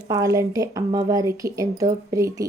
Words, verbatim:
పాలంటే అమ్మవారికి ఎంతో ప్రీతి.